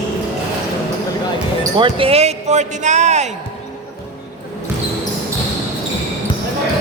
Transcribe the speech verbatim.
forty-eight, forty-nine.